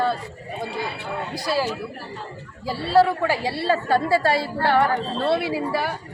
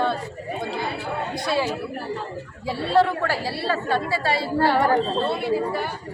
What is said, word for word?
ಒಂದು ವಿಷಯ ಇದು. ಎಲ್ಲರೂ ಕೂಡ ಎಲ್ಲ ತಂದೆ ತಾಯಿ ಕೂಡ ನೋವಿನಿಂದ